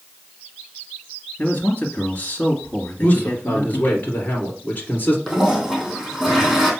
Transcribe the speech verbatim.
There was once a girl so poor that she had... found his way to the hamlet, which consisted...